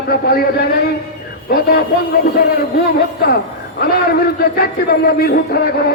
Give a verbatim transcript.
পালিয়ে যায় নাই। গত পনেরো বছরের গুম হত্যা আমার বিরুদ্ধে চারটি মামলা মিরপুর থানা করা